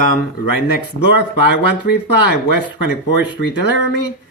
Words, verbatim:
Um, right next door, five one three five West twenty-fourth Street in Laramie.